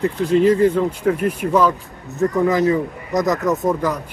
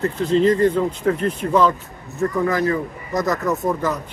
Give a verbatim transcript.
Tych, którzy nie wiedzą, czterdzieści walk w wykonaniu Bada Crawforda.